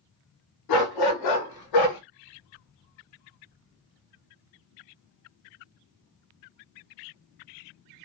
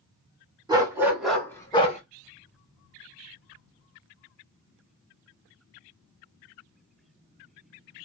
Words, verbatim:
(no speech)